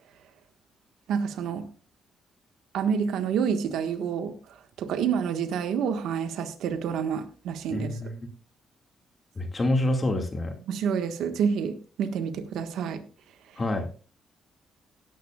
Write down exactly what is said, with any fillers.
なんかそのアメリカの良い時代をとか今の時代を反映させてるドラマらしいうんです。ん。めっちゃ面白そうですね。面白いです。ぜひ見てみてください。はい。